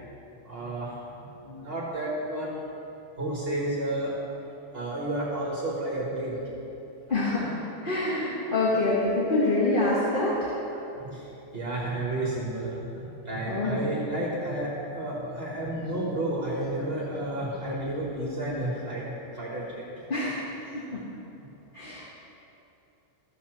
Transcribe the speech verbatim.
Uh, Not that one who says uh, uh, you are also fly a plane. Okay, okay. People really ask that? Yeah, every single time. Oh. I like I, uh, I am no bro. I never uh, I deliver pizza and then flight fighter jet.